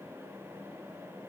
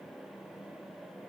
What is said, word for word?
(no speech)